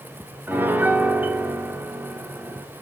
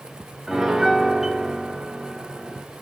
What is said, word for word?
(no speech)